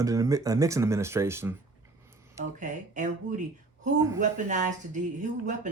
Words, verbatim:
under the Nixon administration. Okay, and who do who weaponized the who weaponized